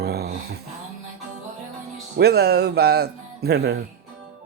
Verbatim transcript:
Wow. Willow, but no, no.